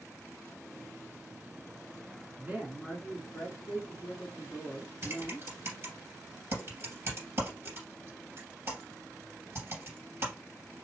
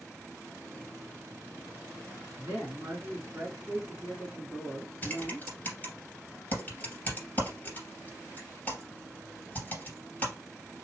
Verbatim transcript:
Then Marjorie pressed Casey's leg at the door, then